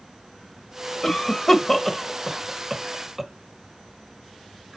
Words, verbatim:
(no speech)